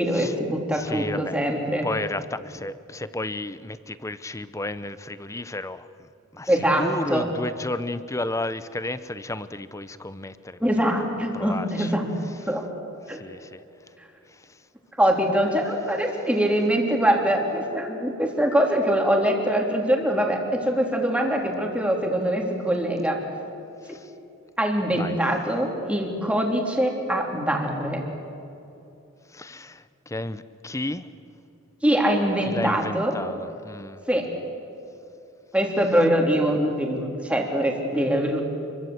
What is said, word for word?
dovresti buttare sì, tutto vabbè. sempre. Poi in realtà se, se poi metti quel cibo eh, nel frigorifero, ma esatto. sicuro due giorni in più alla data di scadenza, diciamo, te li puoi scommettere. Esatto, esatto. Sì, sì. Cotito, cioè adesso ti viene in mente, guarda, questa, questa cosa che ho, ho letto l'altro giorno, vabbè, e c'ho questa domanda che proprio secondo me si collega. Ha inventato Vai. il codice a barre. Chi? Ha, chi? Chi ha inventato? inventato? Mm. Sì. Questo è proprio io, cioè dovresti dirlo.